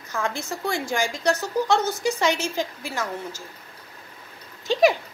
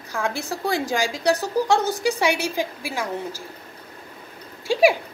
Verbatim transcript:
खा भी सकूं, एंजॉय भी कर सकूं और उसके साइड इफेक्ट भी ना हो मुझे। ठीक है।